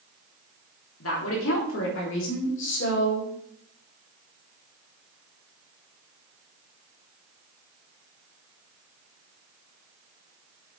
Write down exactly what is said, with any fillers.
That would account for it by reason. So